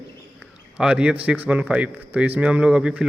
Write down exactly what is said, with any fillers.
R E F six one five. तो इसमें हम लोग अभी फिलहाल